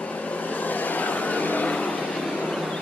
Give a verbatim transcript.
(no speech)